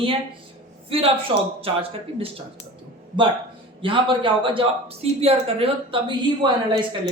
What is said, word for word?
है, फिर आप शॉक चार्ज करके डिस्चार्ज करते हो। बट यहाँ पर क्या होगा, जब आप सीपीआर कर रहे हो तभी ही वो एनालाइज कर लेगा